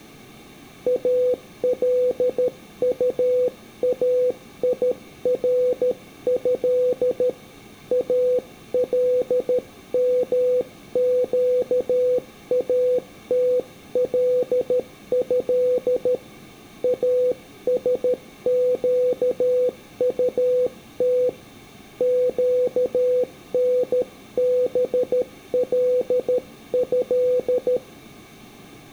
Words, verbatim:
(no speech)